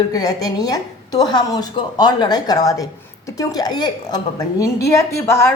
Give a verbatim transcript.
रहते नहीं हैं तो हम उसको और लड़ाई करवा दें। तो क्योंकि ये इंडिया की बाहर